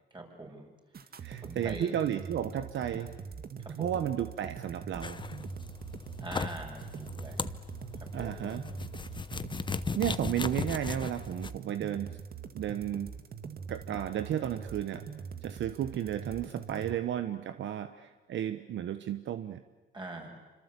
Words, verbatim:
ครับผม แต่อไยป่างที่เกาหลีที่บอกประทับใจ เพราะว่าครับผม มันดูแปลกสำหรับเรา อา แปลก ครับอผะม ฮะ เนี่ย สอง เมนูง่าย ๆ นะ เวลาผม ผมไปเดิน เดิน ก อ่า เดินเที่ยวตอนกลางคืนเนี่ย จะซื้อคู่กินเลยทั้ง Sprite เลมอน กับว่าไอ้เหมือนลูกชิ้นต้มเนี่ย อา